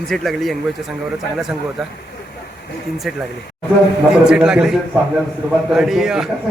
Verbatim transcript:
तीन सेट लागली यंगबॉयच्या संघावर, चांगला संघ होता. तीन सेट लागले तीन सेट लागले आणि